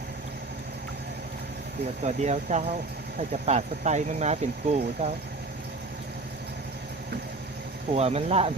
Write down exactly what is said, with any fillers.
เหลือตัวเดียวเจ้าถ้าจะปาดสไตล์มันมาเป็นปูเจ้าหัวมันละ